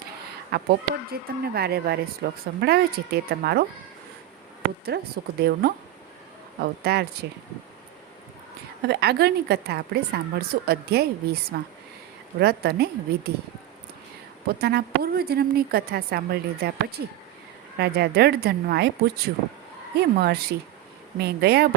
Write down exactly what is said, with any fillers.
આ પોપટ જે તમને વારે વારે શ્લોક સંભળાવે છે તે તમારો પુત્ર સુખદેવનો અવતાર છે. હવે આગળની કથા આપણે સાંભળશું અધ્યાય વીસમાં, વ્રત અને વિધિ. પોતાના પૂર્વજન્મની કથા સાંભળી લીધા પછી રાજા દર્દધન્વાએ પૂછ્યું, હે મહર્ષિ, મેં ગયા